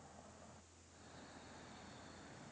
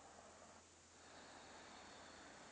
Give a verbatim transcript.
(no speech)